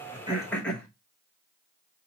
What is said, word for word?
(no speech)